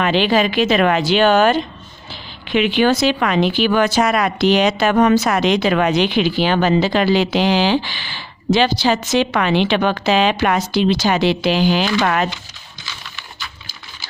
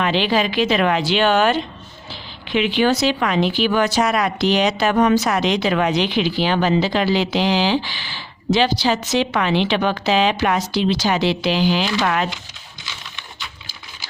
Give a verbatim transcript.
हमारे घर के दरवाजे और खिड़कियों से पानी की बौछार आती है तब हम सारे दरवाजे खिड़कियां बंद कर लेते हैं। जब छत से पानी टपकता है प्लास्टिक बिछा देते हैं। बाद